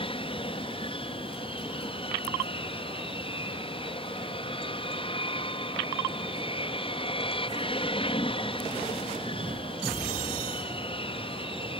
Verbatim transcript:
(no speech)